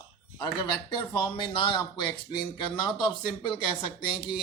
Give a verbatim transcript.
अगर vector form में ना आपको एक्सप्लेन करना हो तो आप सिंपल कह सकते हैं कि